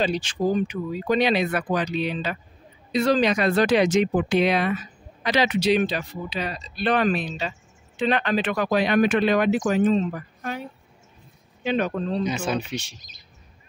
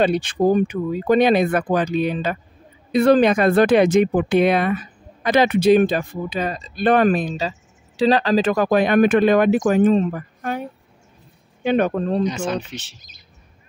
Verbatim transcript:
alichukua mtu, kwani anaweza kuwa alienda. Hizo miaka zote hajaipotea, hata hatujai mtafuta. Leo ameenda. Tena ametoka kwa ametolewa hadi kwa nyumba. Hai. Yeye ndo ako na mtoto.